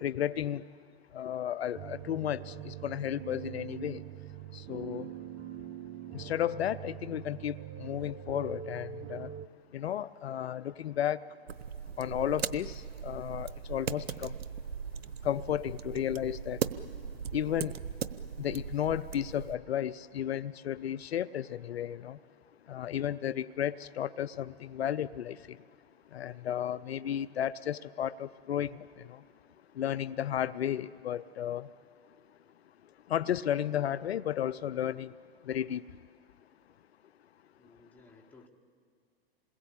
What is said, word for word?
regretting uh, uh, too much is going to help us in any way. So instead of that, I think we can keep moving forward and uh, you know uh, looking back on all of this, uh, it's almost com- comforting to realize that even the ignored piece of advice eventually shaped us anyway, you know. Uh, even the regrets taught us something valuable, I feel. And uh, maybe that's just a part of growing up, you know, learning the hard way, but uh, not just learning the hard way, but also learning very deep. Mm, yeah, I totally